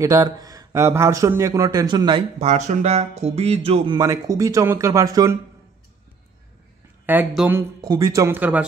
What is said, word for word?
এটার ভার্সন নিয়ে কোনো টেনশন নাই, ভার্সনটা খুবই মানে খুবই চমৎকার ভার্সন, একদম খুবই চমৎকার ভার্সন।